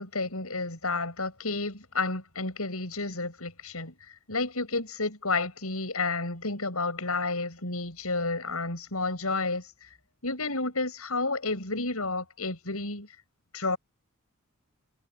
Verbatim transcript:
thing is that the cave un- encourages reflection. Like you can sit quietly and think about life, nature, and small joys. You can notice how every rock, every drop